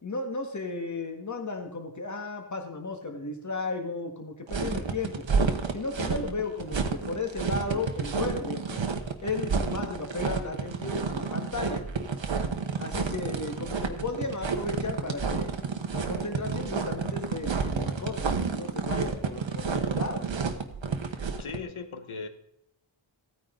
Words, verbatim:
no, no se, no andan como que, ah, pasa una mosca, me distraigo, como que pierden el tiempo, sino que yo lo veo como que por ese lado, el juego, él más va a pegar la atención en la pantalla, así que como que podrían aprovechar para que la concentración justamente esté en la cosa, no se puede. Sí, sí, porque